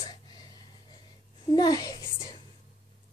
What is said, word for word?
Next,